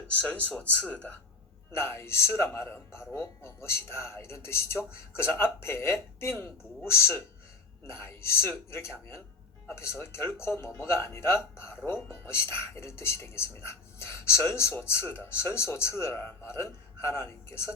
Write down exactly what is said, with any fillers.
神所赐的乃是란 말은 바로 무엇이다 이런 뜻이죠. 그래서 앞에 并不是乃是 이렇게 하면 앞에서 결코 뭐뭐가 아니라 바로 뭐뭐이다 이런 뜻이 되겠습니다. 神所赐的神所赐的라는 말은 하나님께서